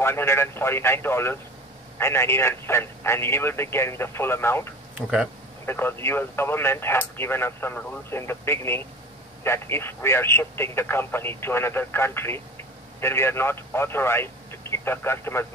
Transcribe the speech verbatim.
one hundred forty-nine dollars and ninety-nine cents, and he will be getting the full amount. Okay. Because U S government has given us some rules in the beginning that if we are shifting the company to another country, then we are not authorized to keep the customers